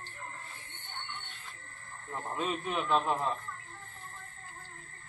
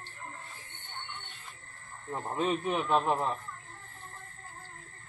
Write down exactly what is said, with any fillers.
না ভালোই হয়েছে দাদা।